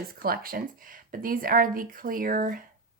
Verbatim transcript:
collections, but these are the clear